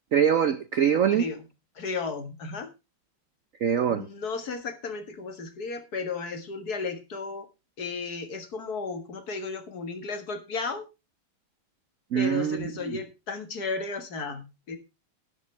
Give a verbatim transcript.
Creol, ¿criole? Crio creol, ajá. Creol. No sé exactamente cómo se escribe, pero es un dialecto, eh, es como, ¿cómo te digo yo? Como un inglés golpeado, pero se les Mm, oye tan chévere, o sea, eh